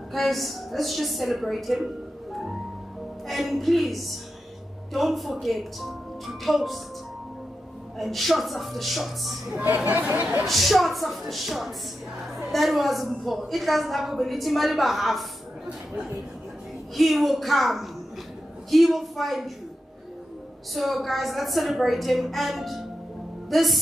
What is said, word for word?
Guys, let's just celebrate him. And please, don't forget to toast. And shots after shots. Shots after shots. That was important. It doesn't have a half. He will come. He will find you. So guys, let's celebrate him. And this